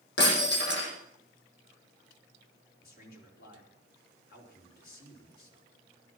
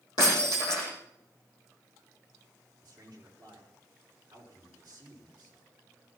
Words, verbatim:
The stranger replied, "How can you deceive me so?